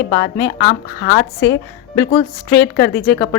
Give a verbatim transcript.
बाद में आप हाथ से बिल्कुल स्ट्रेट कर दीजिए कपड़े